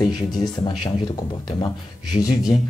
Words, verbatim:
Et je disais, ça m'a changé de comportement. Jésus vient